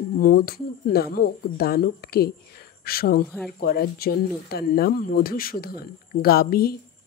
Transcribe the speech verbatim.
মধু নামক দানবকে সংহার করার জন্য তার নাম মধুসূদন। গাভী